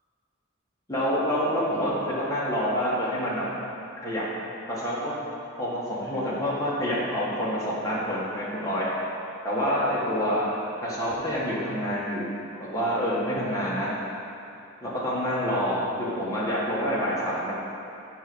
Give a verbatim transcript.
แล้วแล้วแล้วผมก็เคยต้องนั่งรอว่าเออให้มันแบบขยับตอนเช้าก็พอพอสองชั่วโมงเสร็จก็ก็ขยับเอาคนมาส่งด้านบนใช่ไหมคุณออยแต่ว่าไอตัวกระเช้ามันก็ยังหยุดทำงานอยู่แบบว่าเออไม่ทำงานนะเราก็ต้องนั่งรอคือผมอะอยากลงตั้งแต่บ่ายสามอะ